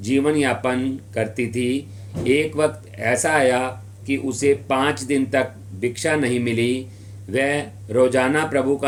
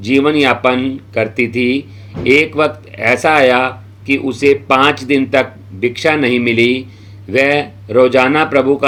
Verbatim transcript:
जीवन यापन करती थी। एक वक्त ऐसा आया कि उसे पाँच दिन तक भिक्षा नहीं मिली। वह रोज़ाना प्रभु का